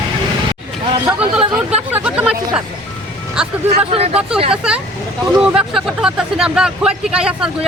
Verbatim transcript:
Shakuntala road ব্যবসা করতে পারছি স্যার, আজকে দুই বছরের গত হইতেছে, কোনো ব্যবসা করতে পারতেছি না। আমরা খোয়ার ঠিকাই আসার